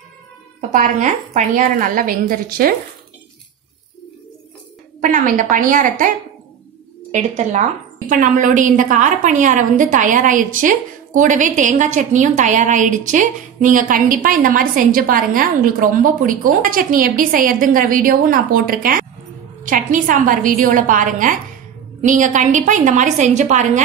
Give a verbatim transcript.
இப்போ பாருங்கள் பணியாரம் நல்லா வெந்துருச்சு. இப்போ நம்ம இந்த பணியாரத்தை எடுத்துடலாம். இப்போ நம்மளுடைய இந்த கார பணியாரம் வந்து தயாராகிடுச்சு. கூடவே தேங்காய் சட்னியும் தயாராகிடுச்சு. நீங்கள் கண்டிப்பாக இந்த மாதிரி செஞ்சு பாருங்கள், உங்களுக்கு ரொம்ப பிடிக்கும். தேங்காய் சட்னி எப்படி செய்யறதுங்கிற வீடியோவும் நான் போட்டிருக்கேன், சட்னி சாம்பார் வீடியோவில் பாருங்கள். நீங்கள் கண்டிப்பாக இந்த மாதிரி செஞ்சு பாருங்கள்.